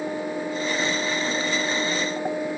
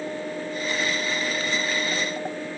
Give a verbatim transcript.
(no speech)